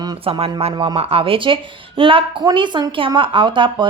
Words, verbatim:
સમાન માનવામાં આવે છે. લાખોની સંખ્યામાં આવતા પર